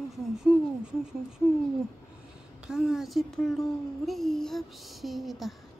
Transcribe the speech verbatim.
강아지 풀놀이 합시다.